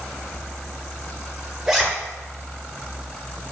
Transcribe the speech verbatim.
(no speech)